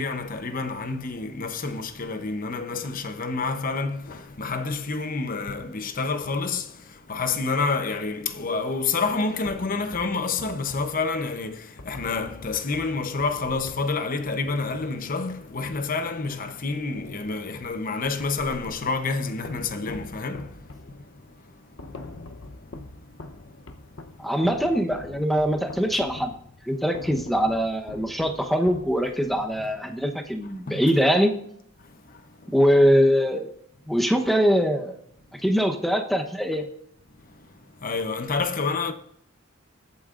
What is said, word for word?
انا تقريبا عندي نفس المشكله دي، ان انا الناس اللي شغال معاها فعلا محدش فيهم بيشتغل خالص، وحاسس ان انا يعني وصراحه ممكن اكون انا كمان مقصر، بس هو فعلا يعني احنا تسليم المشروع خلاص فاضل عليه تقريبا اقل من شهر، واحنا فعلا مش عارفين يعني احنا معناش مثلا مشروع جاهز ان احنا نسلمه، فاهم؟ عامة يعني ما, ما تعتمدش على حد، انت ركز على مشروع التخرج وركز على اهدافك البعيدة يعني و... وشوف يعني اكيد لو اجتهدت هتلاقي. ايوه انت عارف كمان